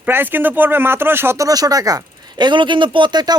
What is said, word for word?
Price কিন্তু পড়বে মাত্র সতেরোশো টাকা। এগুলো কিন্তু প্রত্যেকটা